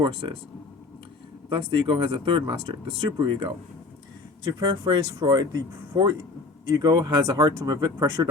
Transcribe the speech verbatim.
forces. Thus, the ego has a third master, the superego. To paraphrase Freud, the before ego has a hard time of it, pressure